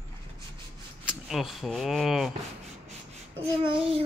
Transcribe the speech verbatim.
ओहो